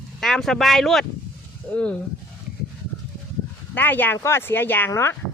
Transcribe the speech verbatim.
ตามสบายรวดอืมได้อย่างก็เสียอย่างเนาะ